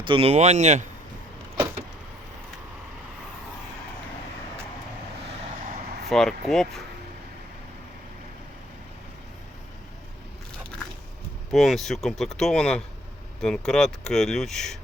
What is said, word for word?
Тонування. Фаркоп. Повністю комплектована. Донкрат, ключ.